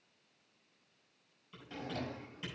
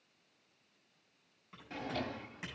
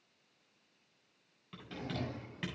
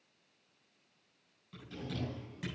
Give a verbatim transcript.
(no speech)